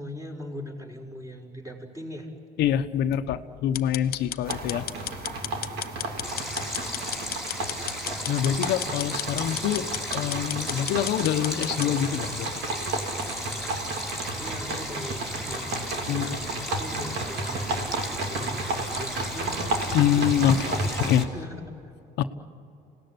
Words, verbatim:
semuanya menggunakan ilmu yang didapetin ya. Iya bener Kak, lumayan sih kalau itu ya. Nah berarti Kak kalau sekarang tuh um, berarti Kakak udah lulus S dua gitu Kak? Hmm. Hmm, oke. Okay.